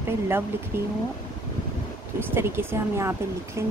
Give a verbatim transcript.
पे लव लिख रही हूँ, तो इस तरीके से हम यहाँ पे लिख लेंगे।